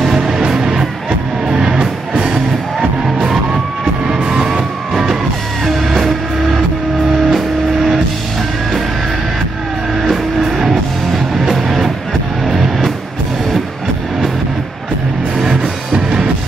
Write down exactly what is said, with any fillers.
(no speech)